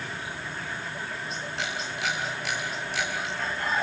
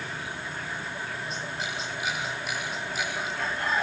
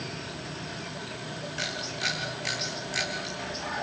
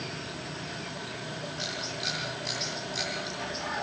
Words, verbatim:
(no speech)